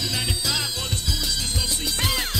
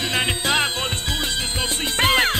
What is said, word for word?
nineteen ninety-five, all this foolishness don't see like